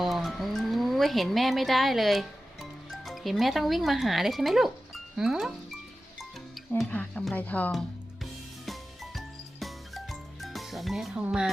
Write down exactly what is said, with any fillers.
โอ้ยเห็นแม่ไม่ได้เลยเห็นแม่ต้องวิ่งมาหาเลยใช่ไหมลูกอืมนี่ค่ะกำไรทองส่วนแม่ทองมา